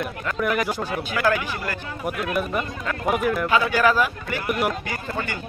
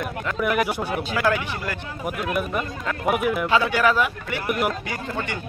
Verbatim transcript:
আপনার এলাকায় যশোর কত বেলা কত হাজার হাজার